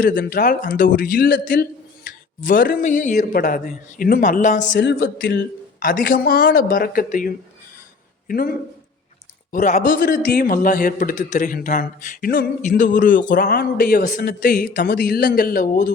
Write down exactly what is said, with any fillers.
என்றால் அந்த ஒரு இல்லத்தில் வறுமையே ஏற்படாது. இன்னும் அல்லாஹ் செல்வத்தில் அதிகமான பரக்கத்தையும் இன்னும் ஒரு அபிவிருத்தியையும் அல்லாஹ் ஏற்படுத்தி தருகின்றான். இன்னும் இந்த ஒரு குர்ஆனுடைய வசனத்தை தமது இல்லங்களில் ஓது